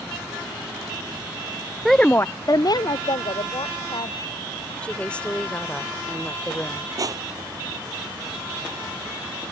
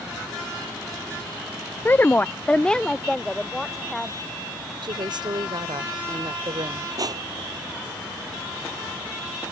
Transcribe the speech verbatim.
Furthermore, that a man like Ganga would want to have... She hastily got up and left the room.